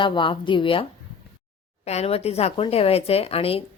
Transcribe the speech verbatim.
वाफ देऊया. पॅनवरती झाकून ठेवायचे आणि